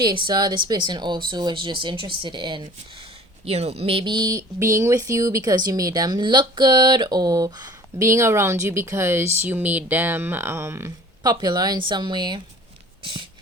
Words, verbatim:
Okay, so this person also was just interested in, you know, maybe being with you because you made them look good, or being around you because you made them um popular in some way.